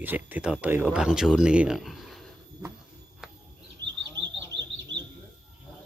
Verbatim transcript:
thì tao tới vào băng chôn này